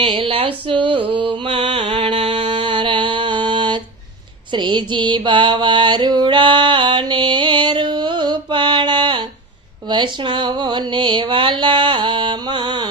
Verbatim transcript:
લસુમણ શ્રીજી બાવારુડા ને રૂપાળા વૈષ્ણવોને વાલા